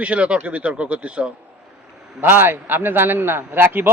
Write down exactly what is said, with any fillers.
বিষয়ে তর্ক বিতর্ক করতেছ? ভাই আপনি জানেন না রাকিব